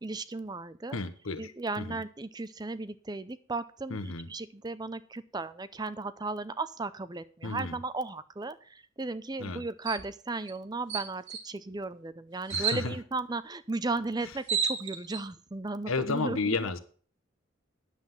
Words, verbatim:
ilişkim vardı. Hıı, buyur. Biz Hı yani hı. neredeyse iki üç sene birlikteydik. Hı Baktım hı. hiçbir şekilde bana kötü davranıyor. Kendi hatalarını asla kabul Hı etmiyor. Her hı. zaman o haklı. Dedim ki Evet. "Buyur kardeş sen yoluna, ben artık çekiliyorum." dedim. Yani böyle bir insanla mücadele etmek de çok yorucu aslında, Evet ama anlatabiliyor muyum? büyüyemez